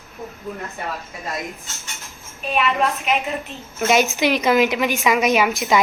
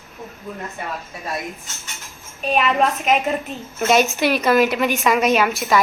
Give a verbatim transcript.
खूप गुण असं वाटतं गाईज. ए यार असं काय करती गाईज, तुम्ही कमेंट मध्ये सांगा ही आमची ताई